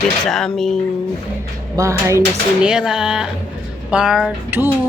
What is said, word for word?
sa aming bahay na sinira part two.